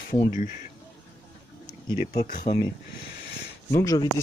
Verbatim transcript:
fondu. Il est pas cramé. Donc j'ai envie d'essayer